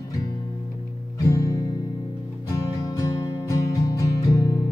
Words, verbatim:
(no speech)